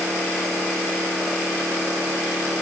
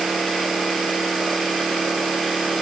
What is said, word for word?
(no speech)